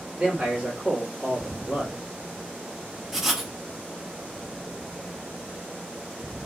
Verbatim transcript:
Vampires are cold, all of them blood.